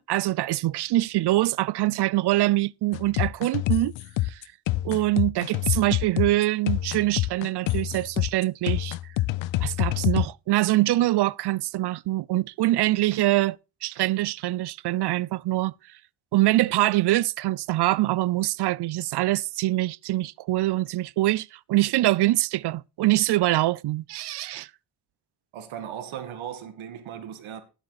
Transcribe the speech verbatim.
Also da ist wirklich nicht viel los, aber kannst halt einen Roller mieten und erkunden. Und da gibt es zum Beispiel Höhlen, schöne Strände natürlich selbstverständlich. Was gab es noch? Na, so einen Dschungelwalk kannst du machen und unendliche Strände, Strände, Strände einfach nur. Und wenn du Party willst, kannst du haben, aber musst halt nicht. Das ist alles ziemlich, ziemlich cool und ziemlich ruhig. Und ich finde auch günstiger und nicht so überlaufen. Aus deiner Aussagen heraus entnehme ich mal, du bist eher